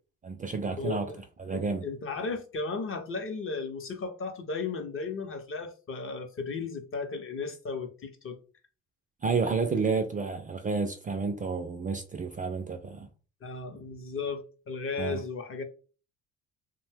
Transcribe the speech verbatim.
انت شجعتنا اكتر، ده جامد. انت عارف كمان هتلاقي الموسيقى بتاعته دايما دايما هتلاقيها في في الريلز بتاعت الانستا والتيك توك. ايوه، حاجات اللي هي بتبقى الغاز، فاهم انت، وميستري، وفاهم انت بقى. آه بالظبط، اه. الغاز وحاجات.